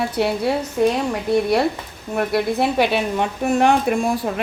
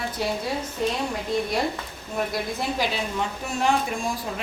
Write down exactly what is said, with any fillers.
Change same material. உங்களுக்கு design pattern மட்டும்தான் திரும்பவும் சொல்கிறேன்.